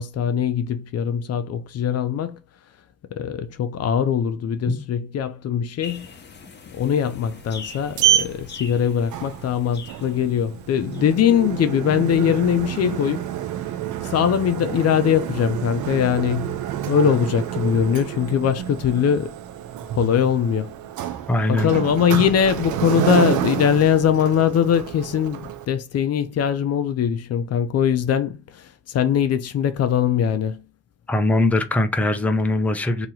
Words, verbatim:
hastaneye gidip yarım saat oksijen almak e, çok ağır olurdu. Bir de sürekli yaptığım bir şey. Onu yapmaktansa e, sigarayı bırakmak daha mantıklı geliyor. De, dediğin gibi ben de yerine bir şey koyup sağlam irade yapacağım kanka. Yani öyle olacak gibi görünüyor. Çünkü başka türlü kolay olmuyor. Aynen. Bakalım ama yine bu konuda ilerleyen zamanlarda da kesin desteğine ihtiyacım oldu diye düşünüyorum kanka. O yüzden seninle iletişimde kalalım yani. Tamamdır kanka, her zaman ulaşabilir.